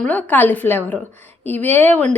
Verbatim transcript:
cauliflower ఇవే వండి